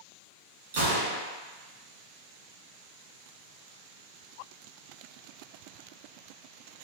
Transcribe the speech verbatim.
(no speech)